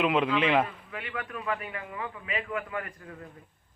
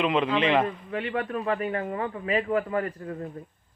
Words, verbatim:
Room வருது இல்லைங்களா? வெளி பாத்ரூம் பாத்தீங்கன்னா இப்ப மேற்கு வாத்த மாதிரி வச்சிருக்கிறது.